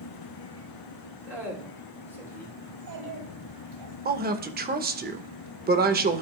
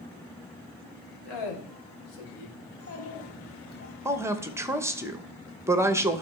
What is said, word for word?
I'll have to trust you, but I shall